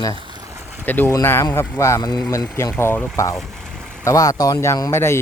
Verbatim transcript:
นะจะดูน้ำครับว่ามันมันเพียงพอหรือเปล่าแต่ว่าตอนยังไม่ได้